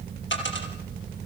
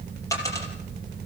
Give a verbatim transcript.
(no speech)